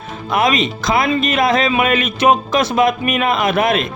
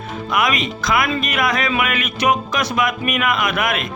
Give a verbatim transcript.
આવી ખાનગી રાહે મળેલી ચોક્કસ બાતમીના આધારે